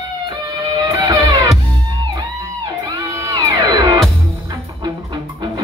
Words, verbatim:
(no speech)